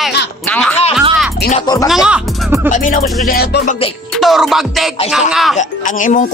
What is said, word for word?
Nga, nga, nga, nga. Ina turbag. Nga, nga. Paminaw mo sa kasi turbag tek. Turbag tek, nga, nga. Ang imong